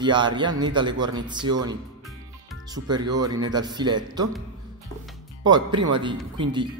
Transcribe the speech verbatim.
di aria né dalle guarnizioni superiori né dal filetto. Poi prima di quindi